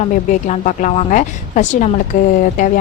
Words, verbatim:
நம்ம எப்படி வைக்கலாம்னு பார்க்கலாம் வாங்க. ஃபர்ஸ்ட் நம்மளுக்கு தேவையான